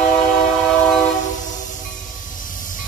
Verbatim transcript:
(no speech)